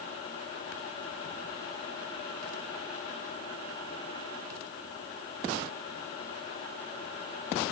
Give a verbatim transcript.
(no speech)